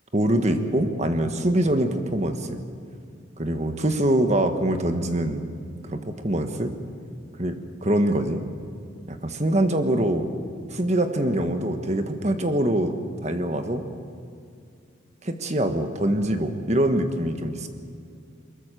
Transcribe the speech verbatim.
도루도 있고 아니면 수비적인 퍼포먼스 그리고 투수가 공을 던지는 그런 퍼포먼스 그리고 그런 거지. 약간 순간적으로 수비 같은 경우도 되게 폭발적으로 달려가서 캐치하고 던지고 이런 느낌이 좀 있어.